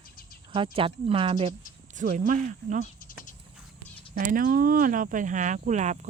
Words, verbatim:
เขาจัดมาแบบสวยมากเนาะไหนเนาะเราไปหากุหลาบ